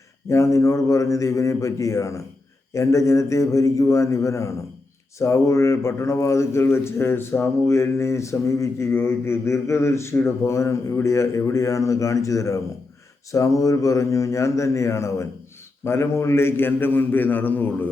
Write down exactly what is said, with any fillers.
ഞാൻ നിന്നോട് പറഞ്ഞത് ഇവനെ പറ്റിയാണ്. എൻ്റെ ജനത്തെ ഭരിക്കുവാൻ ഇവനാണ്. സാവൂൾ പട്ടണവാതിൽക്കൽ വെച്ച് സാമുവേലിനെ സമീപിച്ച് ചോദിച്ചു, ദീർഘദർശിയുടെ ഭവനം ഇവിടെ എവിടെയാണെന്ന് കാണിച്ചു തരാമോ? സാമുവേൽ പറഞ്ഞു, ഞാൻ തന്നെയാണവൻ. മലമുകളിലേക്ക് എൻ്റെ മുൻപേ നടന്നുകൊള്ളുക.